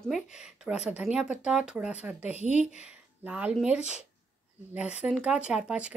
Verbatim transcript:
में थोड़ा सा धनिया पत्ता, थोड़ा सा दही, लाल मिर्च, लहसुन का चार पाँच